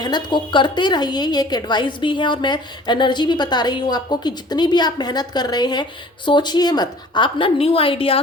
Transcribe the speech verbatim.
मेहनत को करते रहिए, ये एक एडवाइस भी है और मैं एनर्जी भी बता रही हूँ आपको कि जितनी भी आप मेहनत कर रहे हैं सोचिए मत, आप ना न्यू आइडियाज